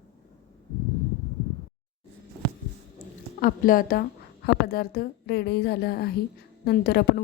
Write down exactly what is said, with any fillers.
आपलं आता हा पदार्थ रेडी झाला आहे. नंतर आपण